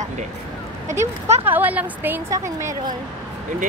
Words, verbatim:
Hindi. Hindi pa ka, walang stain. Sa akin meron. Hindi.